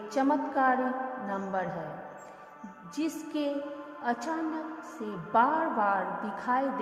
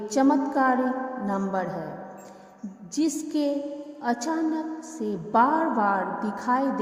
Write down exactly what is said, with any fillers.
चमत्कारिक नंबर है जिसके अचानक से बार बार दिखाई